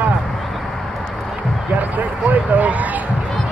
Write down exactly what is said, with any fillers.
Got a check plate though.